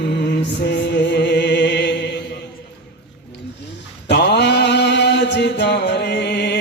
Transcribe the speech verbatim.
से ताजदारे